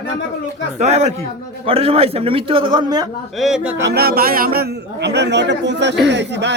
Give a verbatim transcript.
তো এবার কি কটার সময় আইছি আমরা মৃত্যু কথা কোন মিয়া আমরা ভাই আমরা আমরা নয়টা পঞ্চাশ আইছি ভাই